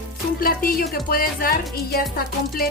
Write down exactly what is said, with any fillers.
un platillo que puedes dar y ya está completo.